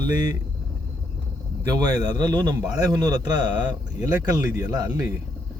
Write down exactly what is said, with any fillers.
ಅಲ್ಲಿ ದೆವ್ವ ಇದೆ. ಅದರಲ್ಲೂ ನಮ್ಮ ಬಾಳೆಹೊನ್ನೂರ ಹತ್ರ ಎಲೆಕಲ್ಲು ಇದೆಯಲ್ಲ, ಅಲ್ಲಿ